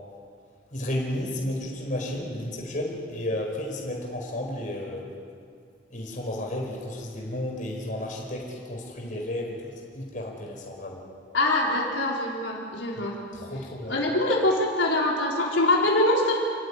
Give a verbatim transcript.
ils se réunissent, ils mettent juste une machine, une Inception, et euh, après ils se mettent ensemble et, euh, et ils sont dans un rêve, ils construisent des mondes et ils ont un architecte qui construit les rêves. C'est hyper intéressant, vraiment. Ah, d'accord, je vois, je vois. Trop, trop bien. Honnêtement, le concept a l'air intéressant. Tu me rappelles le nom, s'il te plaît ?